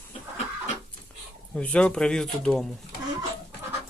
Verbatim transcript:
Взяв, привіз додому.